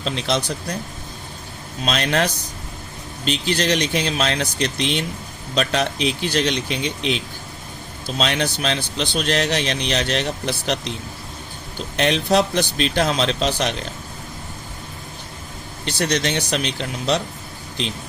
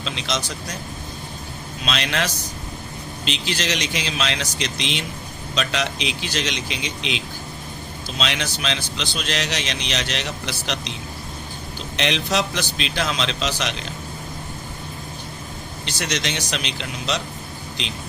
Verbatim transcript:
अपन निकाल सकते हैं। माइनस बी की जगह लिखेंगे माइनस के तीन बटा ए की जगह लिखेंगे एक, तो माइनस माइनस प्लस हो जाएगा, यानी ये आ जाएगा प्लस का तीन। तो अल्फा प्लस बीटा हमारे पास आ गया। इसे दे देंगे समीकरण नंबर तीन।